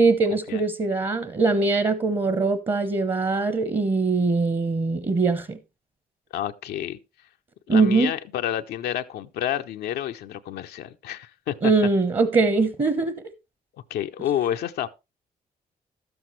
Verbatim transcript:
Sí, tienes Porque, curiosidad. La mía era como ropa, llevar y, y viaje. ah, ok, la Ujú. mía para la tienda era comprar, dinero y centro comercial. Mm, ok. Ok, uh, esa está